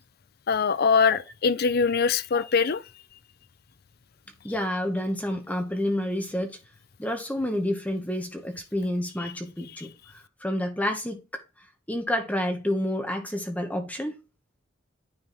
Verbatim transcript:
uh, or entrepreneurs for Peru? Yeah, I've done some uh, preliminary research. There are so many different ways to experience Machu Picchu, from the classic Inca trail to more accessible option.